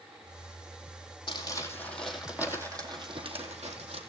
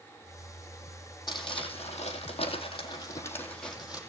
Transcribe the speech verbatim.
(no speech)